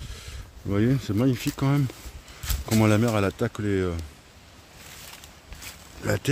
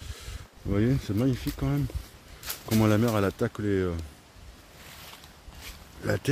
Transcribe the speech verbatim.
Vous voyez, c'est magnifique quand même. Comment la mer elle attaque les, euh, la terre.